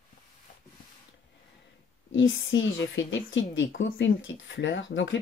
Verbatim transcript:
Ici, j'ai fait des petites découpes, une petite fleur. Donc, les